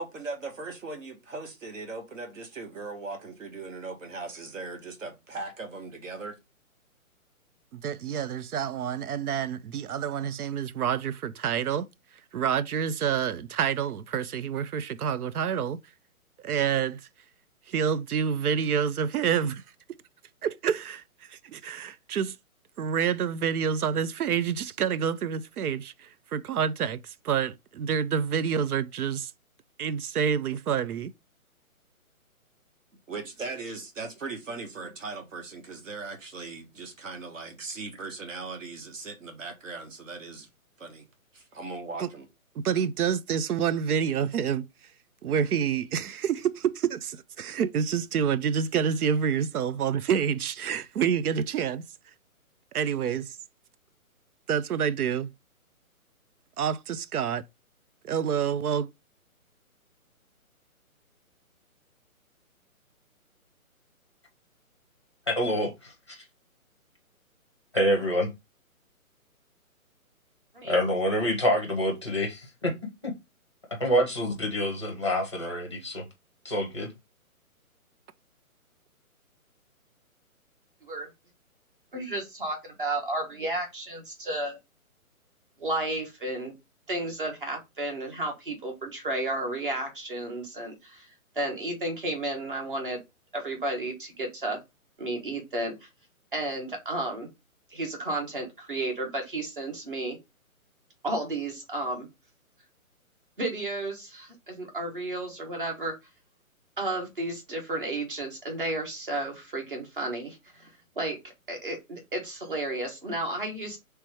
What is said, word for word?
opened up, the first one you posted, it opened up just to a girl walking through doing an open house. Is there just a pack of them together? There, yeah, there's that one. And then the other one, his name is Roger for Title. Roger's a title person. He works for Chicago Title. And he'll do videos of him. Just random videos on his page. You just gotta go through his page for context. But they're, the videos are just insanely funny. Which that is, that's pretty funny for a title person, because they're actually just kind of like C personalities that sit in the background. So that is funny. I'm going to watch but, them. But he does this one video of him where he, it's just too much. You just got to see it for yourself on the page when you get a chance. Anyways, that's what I do. Off to Scott. Hello, well, Hello. Hey, everyone. I don't know, what are we talking about today? I watched those videos and laughing already, so it's all good. We're, we're just talking about our reactions to life and things that happen and how people portray our reactions. And then Ethan came in and I wanted everybody to get to meet Ethan, and um he's a content creator, but he sends me all these um videos or reels or whatever of these different agents, and they are so freaking funny. Like, it, it's hilarious. Now, I used